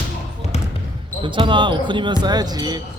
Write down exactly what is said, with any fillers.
괜찮아, 오픈이면 써야지.